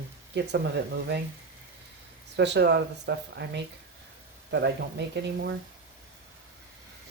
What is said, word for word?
get some of it moving. Especially a lot of the stuff I make that I don't make anymore.